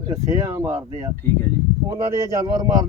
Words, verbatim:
ਸਿਆਂ ਮਾਰਦੇ ਆ। ਠੀਕ ਹੈ ਜੀ। ਉਹਨਾਂ ਦੇ ਜਾਨਵਰ ਮਾਰ